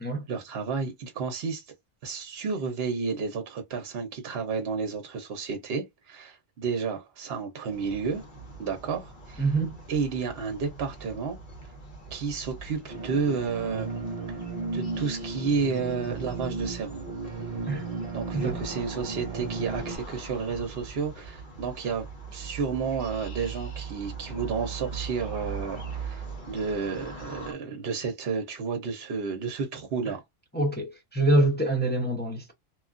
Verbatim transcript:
Ouais. Leur travail, il consiste à surveiller les autres personnes qui travaillent dans les autres sociétés. Déjà, ça en premier lieu, d'accord? Mhm. Et il y a un département qui s'occupe de, euh, de tout ce qui est euh, lavage de cerveau. Donc, vu que D'accord. c'est une société qui a accès que sur les réseaux sociaux, donc il y a sûrement euh, des gens qui, qui voudront sortir euh, de, de cette, euh, tu vois, de ce, de ce trou-là. Ok, je vais ajouter un élément dans l'histoire.